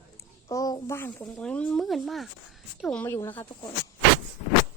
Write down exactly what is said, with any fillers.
ก็บ้านผมตรงนี้มันมืดมากที่ผมมาอยู่นะครับทุกคน